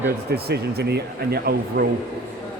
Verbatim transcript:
The decisions in the, in the overall